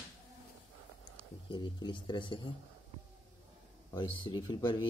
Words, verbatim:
देखिए रिफिल इस तरह से है और इस रिफिल पर भी